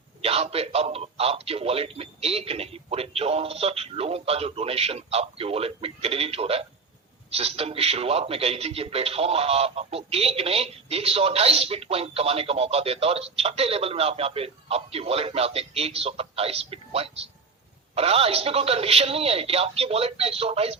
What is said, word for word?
यहाँ पे अब आपके वॉलेट में एक नहीं पूरे चौसठ लोगों का जो डोनेशन आपके वॉलेट में क्रेडिट हो रहा है। सिस्टम की शुरुआत में कही थी कि प्लेटफॉर्म आपको एक नहीं एक सौ अट्ठाईस बिटकॉइन कमाने का मौका देता है और छठे लेवल में आप यहाँ पे आपके वॉलेट में आते हैं एक सौ अट्ठाईस बिटकॉइंस। और हाँ, इसमें कोई कंडीशन नहीं है कि आपके वॉलेट में एक सौ अट्ठाईस